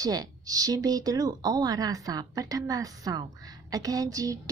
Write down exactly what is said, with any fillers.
ချက်ရှင်ပေတလူဩဝါဒစာပထမဆောင်အခန်းကြီး